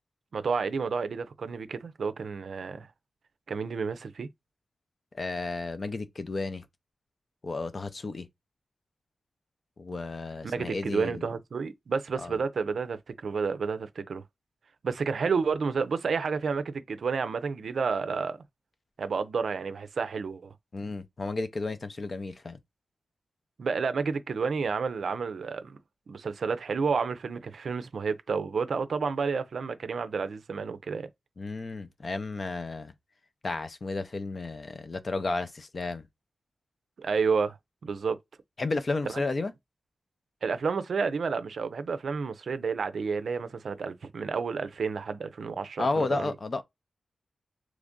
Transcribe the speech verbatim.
موضوع عائلي، موضوع عائلي ده فكرني بيه كده، اللي هو كان آه، كان مين اللي بيمثل فيه؟ آه ماجد الكدواني وطه دسوقي واسمها ماجد ايه الكدواني دي. وطه دسوقي. بس بس اه بدات بدات افتكره، بدأ بدات افتكره. بس كان حلو برضه. مس- بص، اي حاجه فيها ماجد الكدواني عامه جديده، لا يعني بقدرها، يعني بحسها حلوه. امم هو ماجد الكدواني تمثيله جميل فعلا. بقى لا، ماجد الكدواني عمل عمل آم، مسلسلات حلوه، وعمل فيلم، كان في فيلم اسمه هيبتا، وبت- وطبعا بقى ليه افلام مع كريم عبد العزيز زمان وكده يعني. امم ايام آه، بتاع اسمه ايه ده فيلم آه، لا تراجع ولا استسلام. ايوه بالظبط. تحب الافلام المصريه كان القديمه؟ الافلام المصريه القديمه لا مش قوي، بحب الافلام المصريه اللي هي العاديه، اللي هي مثلا سنه ألف، من اول ألفين لحد ألفين وعشرة اه هو ده ألفين وثمانية. اه ده